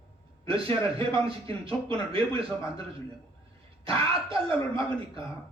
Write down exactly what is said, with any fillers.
러시아를 해방시키는 조건을 외부에서 만들어주려고 다 달러를 막으니까